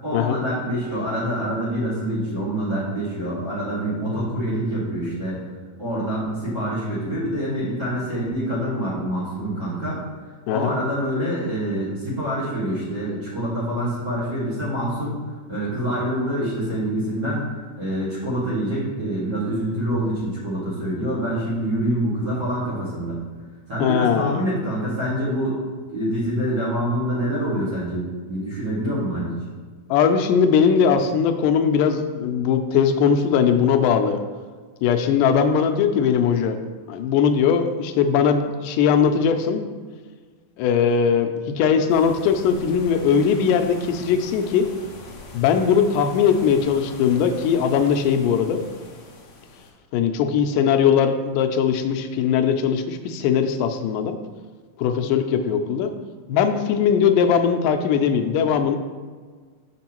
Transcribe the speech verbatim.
Onunla Aha. dertleşiyor. Arada arada birasını içiyor. Onunla dertleşiyor. Arada bir motokuryelik yapıyor işte. Oradan sipariş götürüyor. Bir de evde bir tane sevdiği kadın var bu Mahsur'un kanka. O Aha. arada böyle e, sipariş veriyor işte. Çikolata falan sipariş verirse Mahsur e, kız ayrıldı işte sevgilisinden. E, çikolata yiyecek. E, biraz üzüntülü olduğu için çikolata söylüyor. Ben şimdi yürüyeyim bu kıza falan kafasında. Sen biraz Ha. tahmin et kanka. Sence bu e, dizide devamında neler oluyor sence? Bir düşünebiliyor musun hani hiç? Abi şimdi benim de aslında konum biraz bu tez konusu da hani buna bağlı. Ya şimdi adam bana diyor ki benim hoca bunu diyor işte bana şeyi anlatacaksın. Ee, hikayesini anlatacaksın filmin ve öyle bir yerde keseceksin ki ben bunu tahmin etmeye çalıştığımda ki adam da şey bu arada hani çok iyi senaryolarda çalışmış, filmlerde çalışmış bir senarist aslında adam. Profesörlük yapıyor okulda. Ben bu filmin diyor devamını takip edemeyim. Devamını